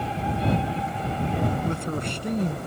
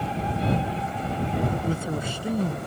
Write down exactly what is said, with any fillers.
with her steam.